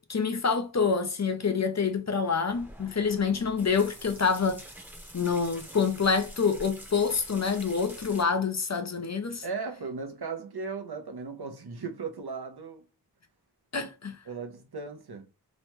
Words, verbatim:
que me faltou, assim, eu queria ter ido pra lá. Infelizmente não deu, porque eu tava no completo oposto, né, do outro lado dos Estados Unidos. É, foi o mesmo caso que eu, né? Também não consegui ir pro outro lado pela distância.